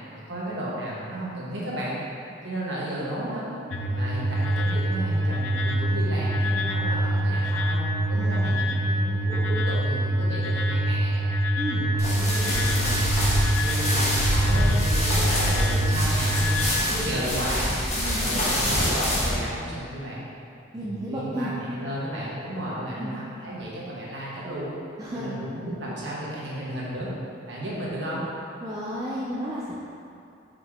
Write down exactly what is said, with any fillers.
Qua cái độ nào nó hông cần thiết á bạn, cho nên là giờ rối lắm. Mà hiện tại là công việc của hai vợ chồng thì cũng đi làm chứ hông phải là ở nhà không đâu, đúng rồi. Cuối cuối tuần thì cũng có chạy về nhà nè. Ừm. Cứ chờ hoài, đi bạn. Nhìn thấy bận Khiến nhỉ? ba mẹ lên á bạn, đúng rồi, ba mẹ nói thấy vậy chắc ba mẹ la chết luôn, cho nên cũng muốn làm sao để cải thiện tình hình nữa. Bạn giúp mình được hông? Rồi, mình nói là